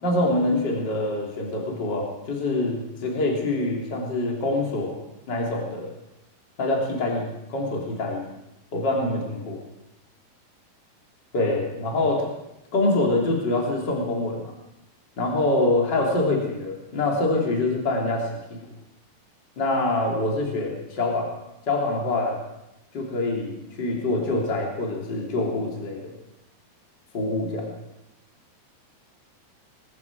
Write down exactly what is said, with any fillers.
那时候我们能选的选择不多哦，就是只可以去像是公所那一种的，那叫替代役，公所替代役，我不知道你有没有听过。对，然后公所的就主要是送公文嘛，然后还有社会局的，那社会局就是帮人家洗屁股。那我是选消防，消防的话就可以去做救灾或者是救护之类的服务这样。